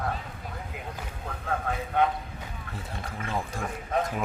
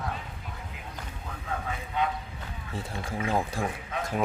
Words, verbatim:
มีทั้งข้างนอกทั้งข้าง